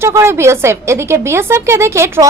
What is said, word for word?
করে বিএসএফ। এদিকে বিএসএফ কে দেখে ট্রলার